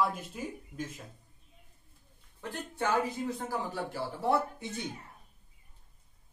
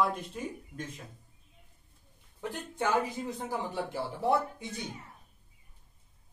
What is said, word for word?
Charge distribution. बच्चों charge distribution का मतलब क्या होता है? बहुत इजी।